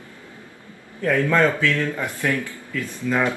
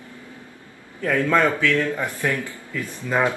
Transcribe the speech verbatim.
Yeah, in my opinion, I think it's not